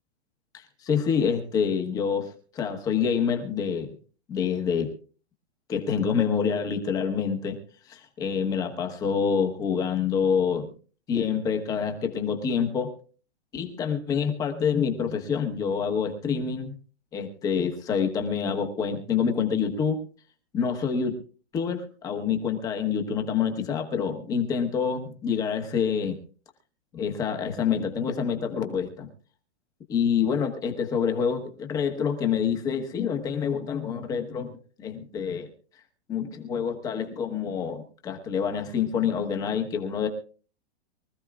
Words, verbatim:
Sí, sí, este, yo, o sea, soy gamer de, desde que tengo memoria literalmente. Eh, me la paso jugando siempre, cada vez que tengo tiempo. Y también es parte de mi profesión. Yo hago streaming, este, soy- también hago cuen- tengo mi cuenta de YouTube. No soy youtuber, aún mi cuenta en YouTube no está monetizada, pero intento llegar a ese, esa, a esa meta. Tengo esa meta propuesta. Y bueno, este, sobre juegos retro que me dice, sí, a mí también me gustan los juegos retro, este, muchos juegos tales como Castlevania Symphony of the Night, que es uno de